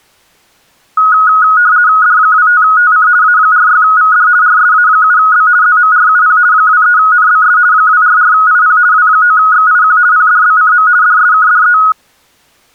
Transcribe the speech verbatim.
(no speech)